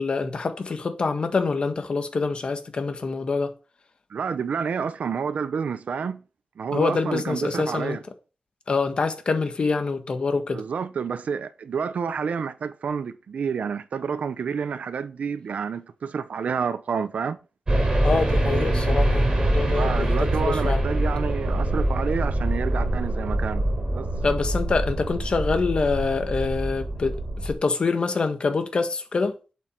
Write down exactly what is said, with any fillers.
لا أنت حاطّه في الخطة عامةً والّا أنت خلاص كده مش عايز تكمّل في الموضوع ده؟ لأ دي plan A أصلًا، ما هو ده الbusiness فاهم؟ ما هو هو ده ده أصلًا اللي كان الbusiness بيصرف أساسًا عليَّ. وأنت آه، أنت عايز تكمّل فيه يعني وتطوّره وكده. بالضبط، بس دلوقتي هو حاليًا محتاج fund كبير، يعني محتاج رقم كبير لإن الحاجات دي يعني أنت بتصرف عليها أرقام فاهم؟ آه، دي حقيقة الصراحة، الموضوع ده بيحتاج فدلوقتي هو أنا فلوس فعلًا. محتاج يعني أصرف عليه عشان يرجع تاني زي ما كان، بس. آه، بس أنت أنت كنت شغّال آآ، ب في التصوير مثلًا كpodcasts وكده؟